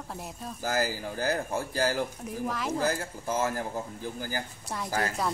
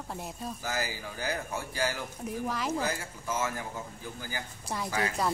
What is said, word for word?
Rất là đẹp phải không? Đây nồi đế là khỏi chê luôn. Đĩa quái luôn. Đế rất là to nha bà con hình dung coi nha. Tài chị cành.